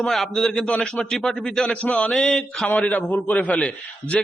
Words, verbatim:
সময় আপনাদের কিন্তু অনেক সময় টিপা টিপিতে অনেক সময় অনেক খামারিরা ভুল করে ফেলে যে